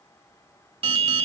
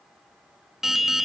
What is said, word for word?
(no speech)